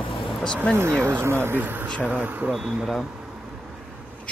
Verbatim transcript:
Bəs mən niyə özümə bir şərait qura bilmirəm?